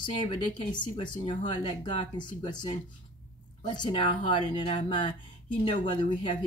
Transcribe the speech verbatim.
saying, but they can't see what's in your heart. Like God can see what's in what's in our heart and in our mind. He knows whether we have